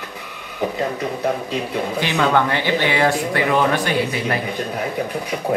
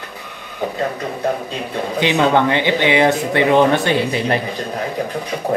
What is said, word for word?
một trăm trung tâm tiêm chủng. Khi mà bằng ép e stereo nó sẽ hiển thị này.